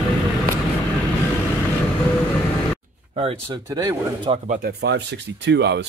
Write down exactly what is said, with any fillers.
All right, so today we're going to talk about that five sixty-two I was